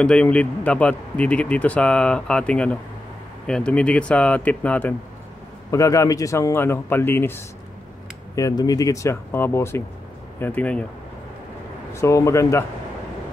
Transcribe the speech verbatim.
Ganda yung lead, dapat didikit dito sa ating ano. Ayan, dumidikit sa tip natin. Magagamit yung isang ano, panlinis. Ayan, dumidikit siya mga bossing. Ayan, tingnan nyo. So maganda.